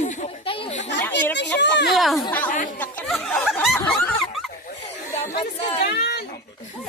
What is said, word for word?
Hirap inakpak na. Dapat na.